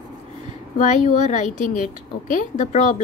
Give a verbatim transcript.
why you are writing it. Okay, the problem